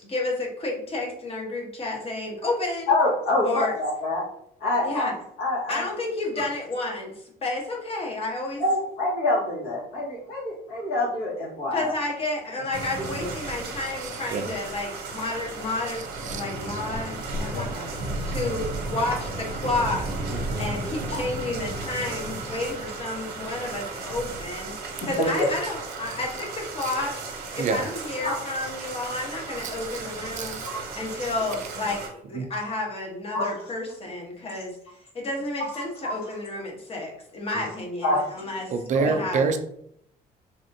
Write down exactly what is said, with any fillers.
give us a quick text in our group chat saying open. Oh, oh, or, uh, yeah. I, I, I don't think you've done it once, but it's okay. I always. Maybe I'll do that. Maybe, maybe, maybe I'll do it as well. Because I get, I'm like, I'm wasting my time trying to like moderate, moderate, like mod, to watch the clock and keep changing the time, waiting for some one of us to open. Because I, I don't, at six o'clock, if yeah. I'm here from you all, I'm not going to open the room until like I have another person, because it doesn't make sense to open the room at six, in my opinion, unless well, Bear, we have... Bear's